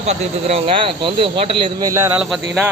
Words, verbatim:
பார்த்துக்கிட்டு இருக்கிறவங்க இப்போ வந்து ஹோட்டல் எதுவுமே இல்லாதனால பார்த்தீங்கன்னா